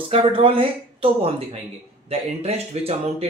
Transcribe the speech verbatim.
उसका विड्रॉल है तो वो हम दिखाएंगे। The interest which amounted